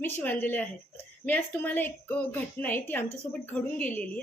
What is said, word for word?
मी शिवांजली आहे. मी आज तुम्हाला एक घटना आहे ती आमच्यासोबत घडून गेलेली आहे